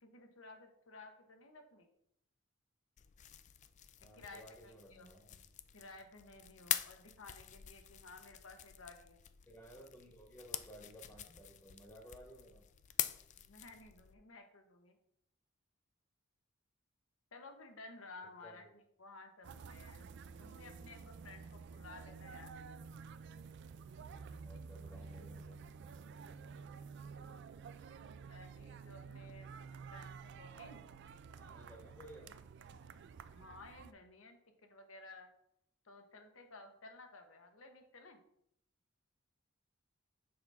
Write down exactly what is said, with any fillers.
किसी ने चुरा के चुरा के तो नहीं रखनी, किराए पे भेजी हो, किराए पे भेजी हो और दिखाने के लिए कि हाँ मेरे पास एक गाड़ी है। किराया तो तुम दोगी और उस गाड़ी का पाँच हजार रुपये, मजाक उड़ा रही हो मेरा? मैं नहीं दूंगी, मैं क्यों दूंगी। चलो फिर डन रहा हमारा कि वहाँ चलते हैं, तुमने अपने फ्रेंड को बुला लेते हैं। तो चलते कब, चलना कब है? अगले वीक चलें?